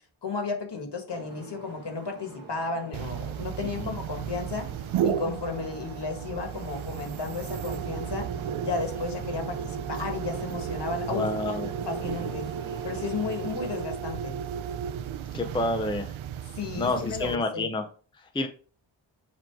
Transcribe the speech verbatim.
Como había pequeñitos que al inicio como que no participaban o no tenían como confianza y conforme les iba como fomentando esa confianza, ya después ya querían participar y ya se emocionaban. Oh, wow. Es fascinante, pero sí es muy, muy desgastante. Qué padre. Sí, no, sí, sí, sí me imagino. Y